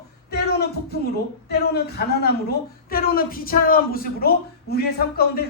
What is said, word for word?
때로는 폭풍으로, 때로는 가난함으로, 때로는 비참한 모습으로 우리의 삶 가운데